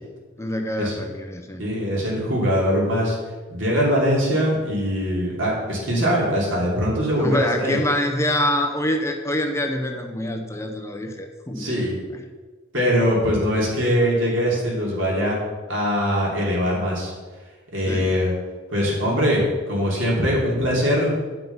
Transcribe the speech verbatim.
La Es cabeza quiere, sí. sí, es el jugador más llega al Valencia y, ah, pues quién sabe, hasta de pronto se vuelve Hombre, una aquí en estrella. Valencia hoy, eh, hoy en día el nivel es muy alto, ya te lo dije. Sí, pero pues no es que llegue este y los vaya a elevar más. Sí. Eh, pues hombre, como siempre, un placer